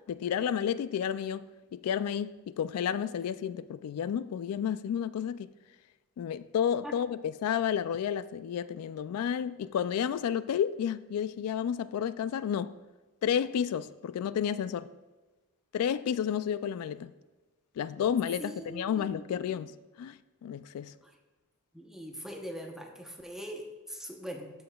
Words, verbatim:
de tirar la maleta y tirarme yo y quedarme ahí y congelarme hasta el día siguiente porque ya no podía más. Es una cosa que me, todo, todo me pesaba, la rodilla la seguía teniendo mal. Y cuando llegamos al hotel, ya, yo dije, ya vamos a poder descansar. No, tres pisos, porque no tenía ascensor. Tres pisos hemos subido con la maleta. Las dos maletas que teníamos más los Sí. carry-ons. Ay, un exceso. Y fue de verdad que fue, su- bueno,